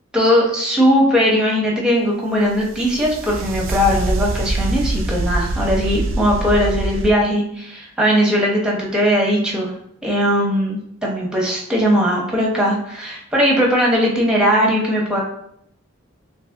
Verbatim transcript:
Todo súper, imagínate que vengo con buenas noticias, por fin me aprobaron las vacaciones y pues nada, ahora sí voy a poder hacer el viaje a Venezuela que tanto te había dicho. Em, también pues te llamaba por acá para ir preparando el itinerario que me pueda